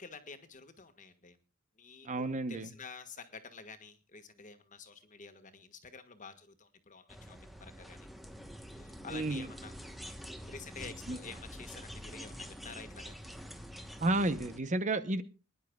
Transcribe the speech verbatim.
ఇలాంటియన్నీ జరుగుతూ ఉన్నాయండి. నీకు అవునండి. తెలిసిన సంఘటనలు గాని, రీసెంట్‌గా ఏమన్నా సోషల్ మీడియాలో గాని, ఇన్‌స్టాగ్రామ్‌లో బా జరుగుతూ ఉన్నాయి. ఇప్పుడు ఆన్‌లైన్ షాపింగ్ పరంగా గాని, హ్మ్. అలాంటియేమన్నా రీసెంట్‌గా ఎక్స్‌పీ ఏమన్నా చేసారా? మీరు ఏమన్నా విన్నారా ఇట్లాగా? ఆ! ఇది రీసెంట్‌గా ఇది